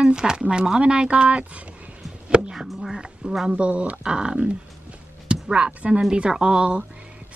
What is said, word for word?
that my mom and I got. And yeah, more Rumble um, wraps. And then these are all